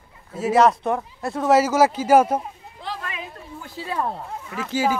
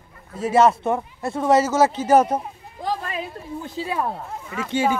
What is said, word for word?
যেটা আস্তর এ ছোট ভাই এগুলা কি দেও তো ও ভাই একটু বসি রে হালা এটা কি এডি